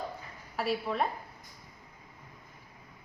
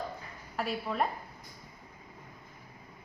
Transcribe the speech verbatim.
அதே போல்